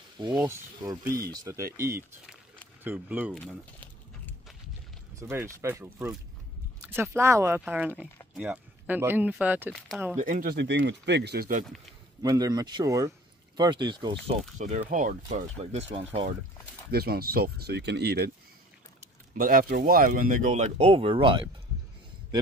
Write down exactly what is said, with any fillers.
wasps or bees that they eat to bloom, and it's a very special fruit. It's a flower apparently. Yeah. An but inverted flower. The interesting thing with figs is that when they're mature, first these go soft, so they're hard first, like this one's hard, this one's soft, so you can eat it. But after a while, when they go like overripe,